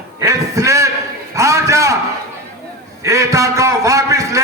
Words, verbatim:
एक स्लेट भाजा, ये टाका वापिस ले